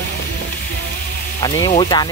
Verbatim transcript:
อันนี้โอ้จาน